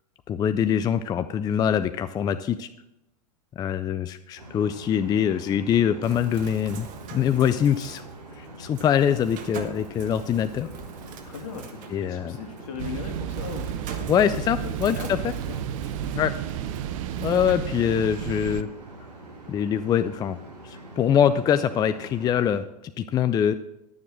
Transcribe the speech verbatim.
Pour aider les gens qui ont un peu du mal avec l'informatique, heu, je je peux aussi aider, heu, j'ai aidé, heu, pas mal de mes mes voisines qui sont qui sont pas à l'aise avec, heu, avec, heu, l'ordinateur Très bien, bah, écoute, et est-ce que heu c'est tu te fais rémunérer pour ça ou comment ça se Ouais, passe? c'est ça, ouais, tout à fait. Ouais. Ouais, ouais, puis, heu, je les les voi enfin, pour moi, en tout cas, ça paraît trivial, heu, typiquement de